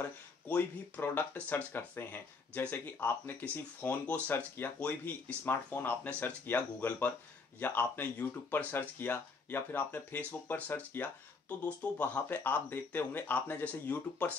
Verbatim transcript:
कोई भी product search करते हैं, जैसे कि आपने किसी फ़ोन को सर्च किया, कोई भी स्मार्टफोन आपने सर्च किया गूगल पर, या आपने यूट्यूब पर सर्च किया, या फिर आपने फेसबुक पर सर्च किया, तो दोस्तों वहाँ पे आप देखते होंगे, आपने जैसे यूट्यूब पर